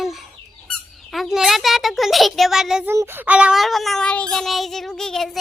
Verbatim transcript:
আপনারা তো এতক্ষণ দেখতে পারতেছেন আর আমার বোন আমার এখানে এসে লুকিয়ে গেছে।